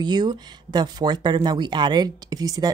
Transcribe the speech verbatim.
you the fourth bedroom that we added. If you see that